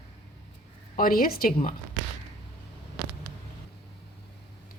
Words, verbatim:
और ये स्टिग्मा।